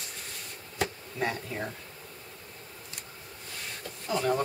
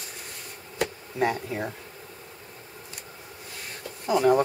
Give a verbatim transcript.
mat here. Oh, now look.